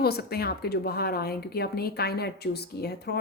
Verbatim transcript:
हो सकते हैं आपके जो बाहर आए, क्योंकि आपने ये काइनेट चूज़ की है।